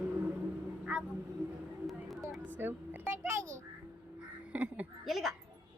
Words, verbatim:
ఎలుగా